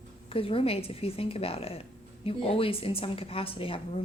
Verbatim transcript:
Because roommates, if you think about it, you yeah. always, in some capacity, have roommates.